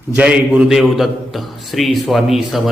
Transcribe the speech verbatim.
Jai Gurudev Datta. Shri Swami Samarth.